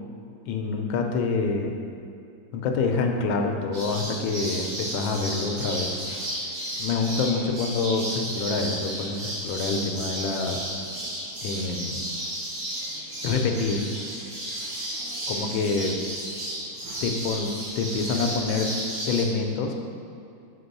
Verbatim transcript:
y nunca te, nunca te deja en claro todo hasta que empezás a verlo otra vez. Me gusta mucho cuando se explora eso, cuando se explora el tema de la eh, repetir, como que te, pon- te empiezan a poner elementos